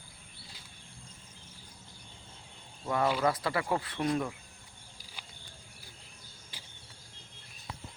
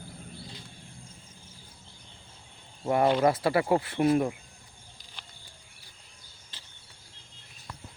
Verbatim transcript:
Wow, রাস্তাটা খুব সুন্দর।